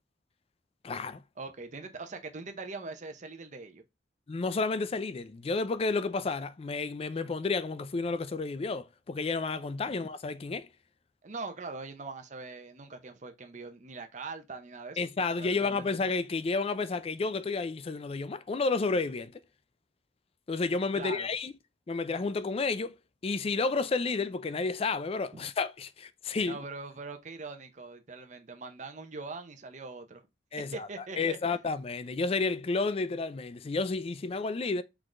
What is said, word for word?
Claro. Ok, tú intenta- o sea, que tú intentarías ser, ser líder de ellos. No solamente ese líder. Yo después que lo que pasara, me, me, me pondría como que fui uno de los que sobrevivió. Porque ellos no van a contar, ellos no van a saber quién es. No, claro, ellos no van a saber nunca quién fue quien envió ni la carta ni nada de eso. Exacto. Y ellos van a Realmente. pensar que, que ellos van a pensar que yo que estoy ahí soy uno de ellos más, uno de los sobrevivientes. Entonces yo me metería Claro. ahí, me metería junto con ellos. Y si logro ser líder, porque nadie sabe, pero No, sí, pero, pero qué irónico, literalmente. Mandan un Joan y salió otro. exacta- exactamente. Yo sería el clon literalmente. Si yo sí, y si me hago el líder.